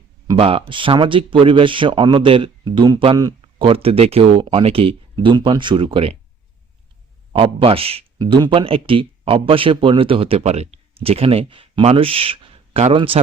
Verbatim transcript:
বা সামাজিক পরিবেশে অন্যদের ধূমপান করতে দেখেও অনেকেই ধূমপান শুরু করে। অভ্যাস। ধূমপান একটি অভ্যাসে পরিণত হতে পারে, যেখানে মানুষ কারণ ছাড়া